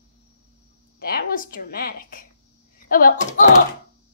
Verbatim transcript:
That was dramatic. Oh well. Oh!